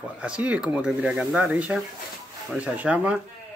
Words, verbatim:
Así es como tendría que andar ella, con esa llama.